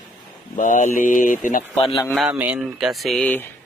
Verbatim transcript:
Bali, tinakpan lang namin kasi